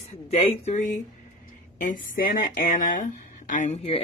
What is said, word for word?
Day three in Santa Ana. I'm here